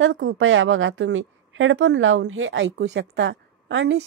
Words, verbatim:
तर कृपया बघा तुम्ही हेडफोन लावून हे ऐकू शकता आणि